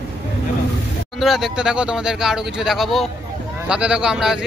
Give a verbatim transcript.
বন্ধুরা দেখতে থাকো, তোমাদেরকে আরো কিছু দেখাবো, সাথে থাকো, আমরা আছি।